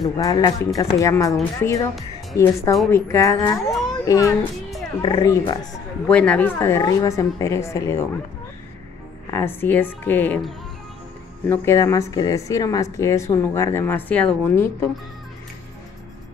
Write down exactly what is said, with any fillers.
lugar. La finca se llama Don Fido y está ubicada en Rivas, Buenavista de Rivas, en Pérez Celedón. Así es que no queda más que decir, más que es un lugar demasiado bonito.